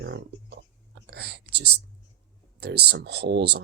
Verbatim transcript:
You know, it just, there's some holes on